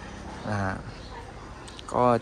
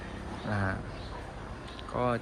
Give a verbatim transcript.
นะฮะก็